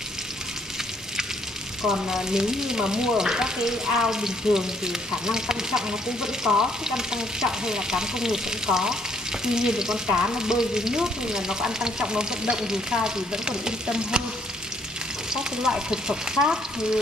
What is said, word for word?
Còn nếu như mà mua ở các cái ao bình thường thì khả năng tăng trọng nó cũng vẫn có, thức ăn tăng trọng hay là cám công nghiệp cũng có. Tuy nhiên thì con cá nó bơi dưới nước nên là nó có ăn tăng trọng, nó vận động dù sao thì vẫn còn yên tâm hơn. Các cái loại thực phẩm khác như